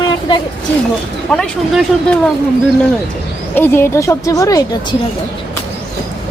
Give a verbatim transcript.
একটা চিহ্ন অনেক সুন্দর সুন্দর আলহামদুলিল্লাহ হয়েছে। এই যে এটা সবচেয়ে বড়, এটা ছিঁড়া যায়।